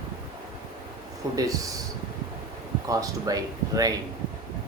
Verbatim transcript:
Food is caused by rain.